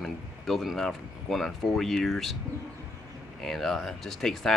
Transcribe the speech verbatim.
I've been building it now for going on four years, and uh, it just takes time.